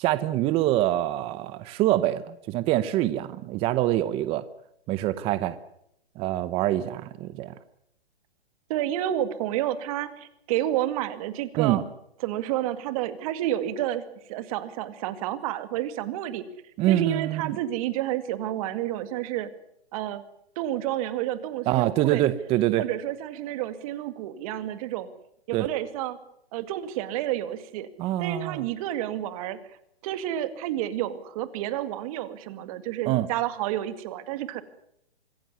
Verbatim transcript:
家庭娱乐设备了，就像电视一样，每家都得有一个，没事开开，呃，玩一下，就是这样。对，因为我朋友他给我买的这个、嗯、怎么说呢？他的他是有一个小小小小想法的，或者是小目的，就是因为他自己一直很喜欢玩那种像是呃动物庄园或者叫动物森友会啊，对对对对对对，或者说像是那种星露谷一样的这种，有点像呃种田类的游戏，但是他一个人玩。就是他也有和别的网友什么的，就是加了好友一起玩，嗯、但是可